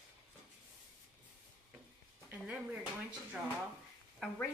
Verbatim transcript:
And then we're going to draw a ring.